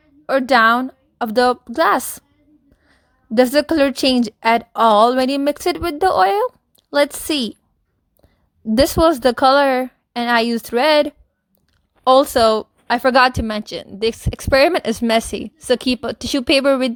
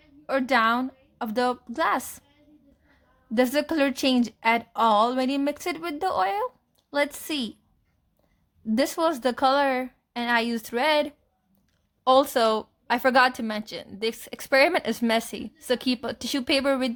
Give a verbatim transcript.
or down of the glass. Does the color change at all when you mix it with the oil? Let's see. This was the color and I used red. Also, I forgot to mention, this experiment is messy, so keep a tissue paper with